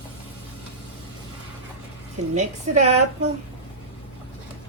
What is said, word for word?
You can mix it up.